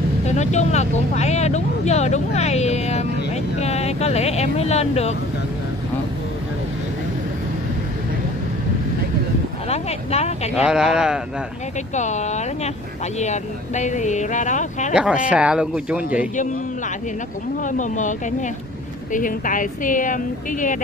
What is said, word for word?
Thì nói chung là cũng phải đúng giờ đúng ngày có lẽ em mới lên được. Đó, đó cả nhà, đó, đó, đó, đó. Ngay cái cờ đó nha. Tại vì đây thì ra đó khá là rất là xa, xa luôn cô chú anh chị. Zoom lại thì nó cũng hơi mờ mờ cả nhà. Thì hiện tại xe cái ghe